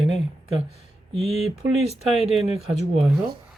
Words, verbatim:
그러니까 이 폴리스타이렌을 가지고 와서